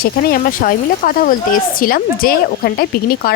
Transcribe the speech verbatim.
সেখানেই আমরা সবাই মিলে কথা বলতে এসেছিলাম যে ওখানটায় পিকনিক করা